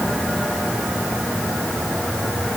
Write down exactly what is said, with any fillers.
(no speech)